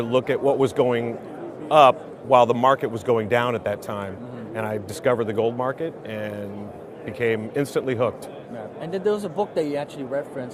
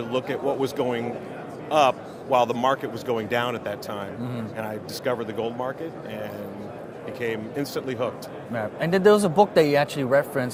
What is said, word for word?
Look at what was going up while the market was going down at that time. Mm-hmm. And I discovered the gold market and became instantly hooked. Right. And then there was a book that you actually referenced